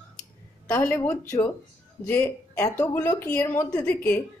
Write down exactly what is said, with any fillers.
তাহলে বুঝছো যে এতগুলো কি এর মধ্যে থেকে